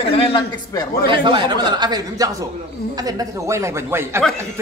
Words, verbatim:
da ngay laaj expert wala affaire bi mu jaxasoo affaire bi naka way lay bañ way